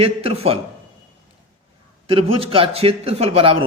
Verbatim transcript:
क्षेत्रफल, त्रिभुज का क्षेत्रफल बराबर